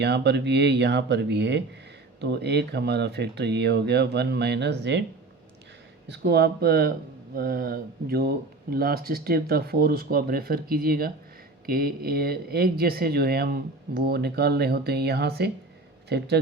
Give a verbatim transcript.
यहाँ पर भी है, यहाँ पर भी है, तो एक हमारा फैक्टर ये हो गया वन माइनस जेड। इसको आप जो लास्ट स्टेप था फोर, उसको आप रेफ़र कीजिएगा कि एक जैसे जो है हम वो निकाल रहे होते हैं यहाँ से फैक्टर